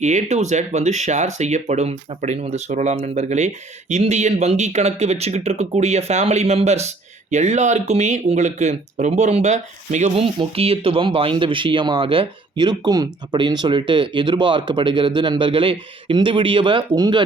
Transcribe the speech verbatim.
A to Z வந்து share செய்யப்படும் அப்படின்னு வந்து சொல்லலாம் நண்பர்களே. இந்தியன் வங்கி கணக்கு வச்சுக்கிட்டு இருக்கக்கூடிய ஃபேமிலி மெம்பர்ஸ் எல்லாருக்குமே உங்களுக்கு ரொம்ப ரொம்ப மிகவும் முக்கியத்துவம் வாய்ந்த விஷயமாக இருக்கும் அப்படின்னு சொல்லிட்டு எதிர்பார்க்கப்படுகிறது நண்பர்களே. இந்த வீடியோவை உங்கள்